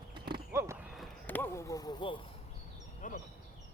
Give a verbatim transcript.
Whoa. Whoa, whoa, whoa, whoa, whoa. No, no, no.